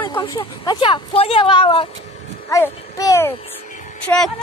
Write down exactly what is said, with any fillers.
Kom się, Kasia, wchodzę, Laura. Ale pięć, cztery.